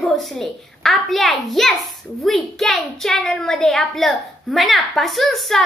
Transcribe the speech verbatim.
भोसले आपल्या yes we can channel मध्ये आपलं मनापासून स्वागत।